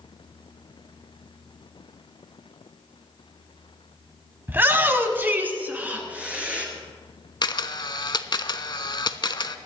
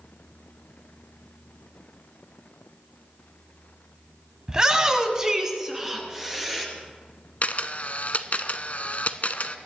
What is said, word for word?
Oh, jeez.